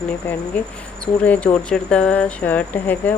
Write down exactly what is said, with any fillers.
ਨੇ ਪੈਣਗੇ। ਸੂਟ ਇਹ ਜੋਰਜਟ ਦਾ ਸ਼ਰਟ ਹੈਗਾ।